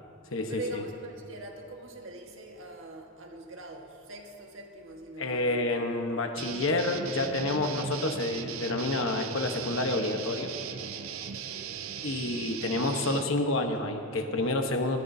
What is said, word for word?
Sí, sí, sí. Digamos, en bachillerato, ¿cómo se le dice a, a los grados? Sexto, séptimo, así, ¿no? En bachiller ya tenemos, nosotros se denomina escuela secundaria obligatoria. Y tenemos solo cinco años ahí, que es primero, segundo,